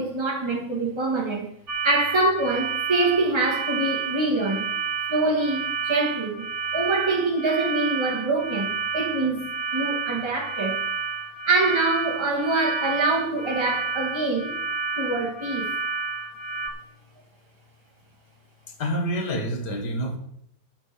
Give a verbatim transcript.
is not meant to be permanent. At some point, safety has to be relearned, slowly, gently. Overthinking doesn't mean you are broken, it means you adapted. And now uh, you are allowed to adapt again toward peace. I have realized that, you know,